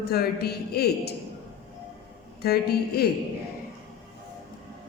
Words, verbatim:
thirty-eight, thirty-eight.